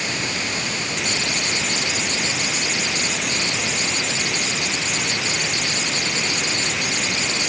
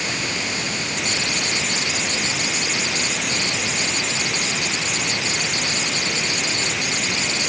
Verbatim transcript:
(no speech)